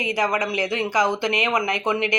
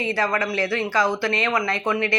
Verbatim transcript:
ఇది అవ్వడం లేదు, ఇంకా అవుతూనే ఉన్నాయి. కొన్ని